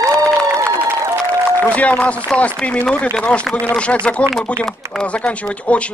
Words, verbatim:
Друзья, у нас осталось три минуты. Для того, чтобы не нарушать закон, мы будем заканчивать очень